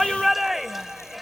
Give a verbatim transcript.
Are you ready?